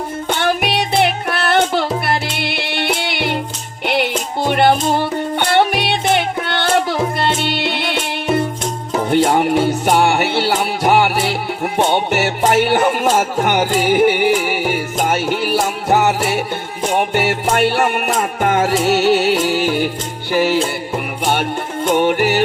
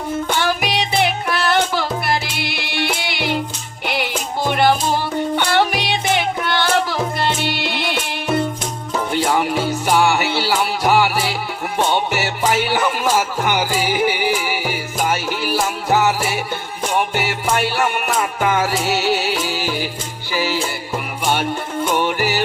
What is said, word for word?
আমি দেখাবো কারে, এই পুরা মুখ আমি দেখাবো কারে। ওই আমি চাইলাম ঝারে ববে পাইলাম না তারে, চাইলাম ঝারে ববে পাইলাম না তারে, সেই এখন বাদ করে